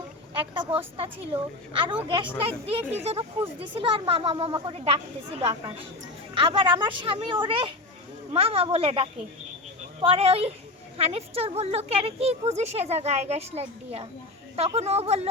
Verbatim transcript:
একটা বস্তা ছিল, আর ও গ্যাস লাইট দিয়ে কি যেন খুঁজ দিছিল আর মামা মামা করে ডাকতেছিল আকাশ। আবার আমার স্বামী ওরে মামা বলে ডাকে। পরে ওই হানিফ চোর বললো, কে রে কি খুঁজি সে জায়গায় গ্যাস লাইট দিয়া? তখন ও বলল